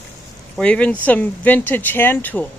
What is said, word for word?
or even some vintage hand tools.